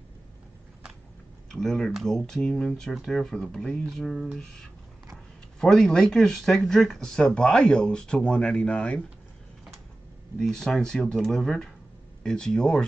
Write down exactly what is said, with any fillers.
Lillard Gold Team insert there for the Blazers. For the Lakers, Cedric Ceballos to one ninety-nine. The signed, seal, delivered. It's yours.